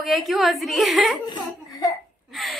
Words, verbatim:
हो गया, क्यों हंस रही है?